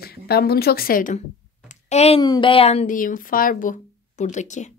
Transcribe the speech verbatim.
Ben bunu çok sevdim. En beğendiğim far bu. Buradaki.